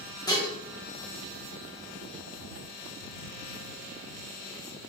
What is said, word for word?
(no speech)